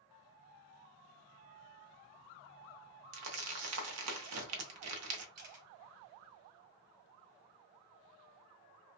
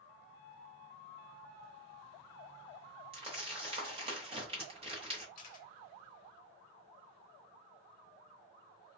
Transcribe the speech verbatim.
(no speech)